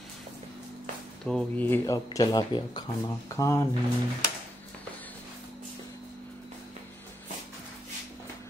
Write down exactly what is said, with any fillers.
तो ये अब चला गया खाना खाने।